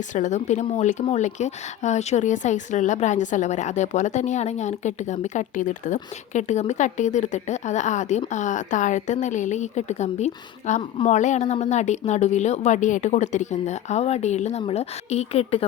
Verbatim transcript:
സൈസിലുള്ളതും പിന്നെ മുകളിലേക്ക് മുകളിലേക്ക് ചെറിയ സൈസിലുള്ള ബ്രാഞ്ചസ് അല്ല വരാം. അതേപോലെ തന്നെയാണ് ഞാൻ കെട്ടുകമ്പി കട്ട് ചെയ്തെടുത്തത്. കെട്ടുകമ്പി കട്ട് ചെയ്തെടുത്തിട്ട് അത് ആദ്യം താഴത്തെ നിലയിൽ ഈ കെട്ടുകമ്പി മുളയാണ് നമ്മൾ നടി നടുവിൽ വടിയായിട്ട് കൊടുത്തിരിക്കുന്നത്. ആ വടിയിൽ നമ്മൾ ഈ കെട്ടുകമ്പി